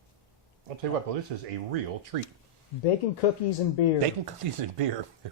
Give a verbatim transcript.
I'll tell you what, though, this is a real treat. Bacon, cookies, and beer. Bacon, cookies, and beer.